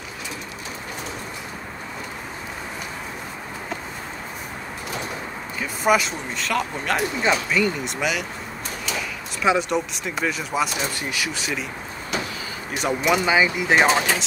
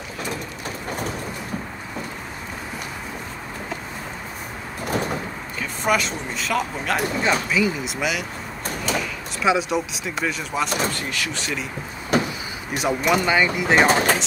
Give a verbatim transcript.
Get fresh with me, shop with me. I even got beanies, man. This paddle's dope. Distinct Visions, Washington M C, Shoe City. These are one ninety. They are in